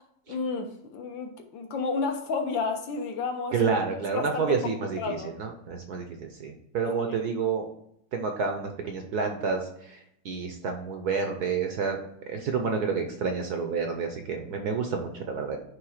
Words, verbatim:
mm, mm, como una fobia así, digamos, y Claro, es claro, una fobia bastante sí es más difícil, complicado. ¿no? Es más difícil, sí. Pero como te Sí. digo, tengo acá unas pequeñas plantas y están muy verdes. O sea, el ser humano creo que extraña solo verde, así que me, me gusta mucho, la verdad.